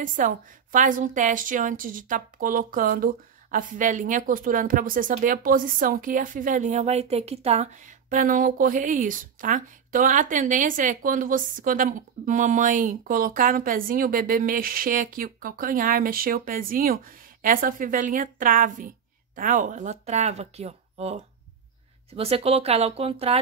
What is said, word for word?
atenção, faz um teste antes de estar tá colocando a fivelinha, costurando, para você saber a posição que a fivelinha vai ter que estar, tá, para não ocorrer isso, tá? Então, a tendência é quando você, quando a mamãe colocar no pezinho, o bebê mexer aqui o calcanhar, mexer o pezinho, essa fivelinha trave, tá? Ó, ela trava aqui, ó, ó. Se você colocar ela ao contrário,